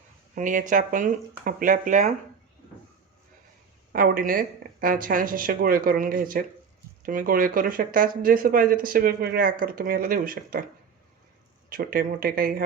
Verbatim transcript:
आणि याच्या आपण आपल्या आपल्या आवडीने छान असे गोळे करून घ्यायचे. तुम्ही गोळे करू शकता, जसं पाहिजे तसे वेगवेगळे आकार तुम्ही याला देऊ शकता, छोटे मोठे काही.